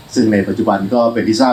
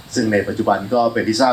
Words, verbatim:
ซึ่งในปัจจุบันก็เป็นที่ทราบ